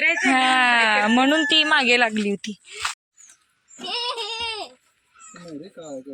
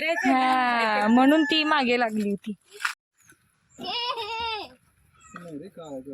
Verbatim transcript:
हा म्हणून ती मागे लागली होती.